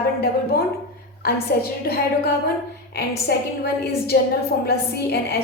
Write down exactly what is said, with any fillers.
carbon double bond unsaturated hydrocarbon, and second one is general formula C N H